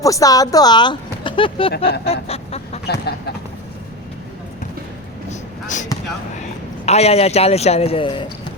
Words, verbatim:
Pustahan to ha. Ay, ay, ay, challenge, challenge.